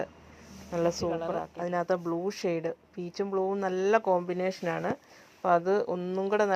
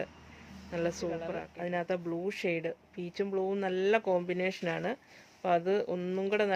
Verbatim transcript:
നല്ല സൂപ്പർ. അതിനകത്ത് blue shade, പീച്ചും ബ്ലൂവും നല്ല കോമ്പിനേഷനാണ്. അപ്പോൾ അത് ഒന്നും കൂടെ